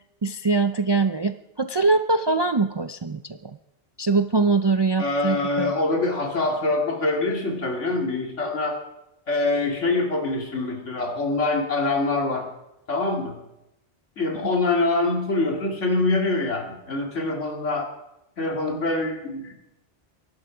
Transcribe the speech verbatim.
hissiyatı gelmiyor. Ya, hatırlatma falan mı koysam acaba? İşte, bu Pomodoro'nun yaptığı Eee, gibi. Ona bir hata hatırlatma koyabilirsin tabii canım. Bilgisayarda, eee, şey yapabilirsin mesela, online alarmlar var, tamam mı? Diyelim online alarmı kuruyorsun, seni uyarıyor yani. Ya da telefonunda telefonu böyle